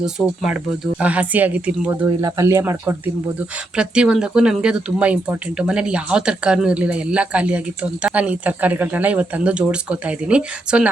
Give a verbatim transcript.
Soap ಮಾಡ್ಬೋದು, ಹಸಿಯಾಗಿ ತಿನ್ಬೋದು, ಇಲ್ಲ ಪಲ್ಯ ಮಾಡ್ಕೊಂಡು ತಿನ್ಬೋದು. ಪ್ರತಿಯೊಂದಕ್ಕೂ ನಮಗೆ ಅದು ತುಂಬಾ ಇಂಪಾರ್ಟೆಂಟ್. ಮನೇಲಿ ಯಾವ ತರಕಾರಿನೂ ಇರಲಿಲ್ಲ, ಎಲ್ಲ ಖಾಲಿ ಆಗಿತ್ತು ಅಂತ ನಾನು ಈ ತರಕಾರಿಗಳನ್ನೆಲ್ಲ ಇವತ್ತು ತಂದು ಜೋಡಿಸ್ಕೊತಾ ಇದ್ದೀನಿ. ಸೊ